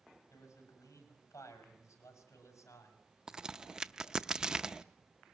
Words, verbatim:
There was a gleam of fire in his lustreless eye.